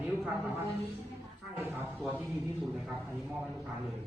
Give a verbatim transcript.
นี่ลูกค้าสามารถใช่ครับตัวที่ดีที่สุดเลยครับอันนี้มอบให้ลูกค้าเลย